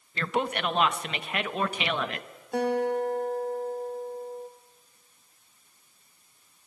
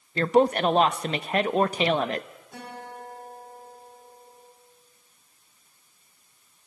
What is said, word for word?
You're both at a loss to make head or tail of it.